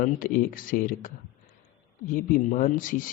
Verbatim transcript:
अंत एक शेर का। ये भी मानसी